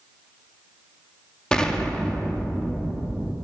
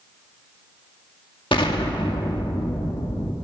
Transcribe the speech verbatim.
(no speech)